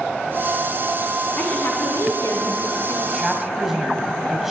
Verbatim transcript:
I should have to leave him. Trapped prisoner.